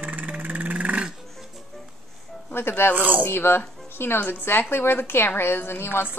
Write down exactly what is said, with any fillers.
Look at that little diva. He knows exactly where the camera is and he wants to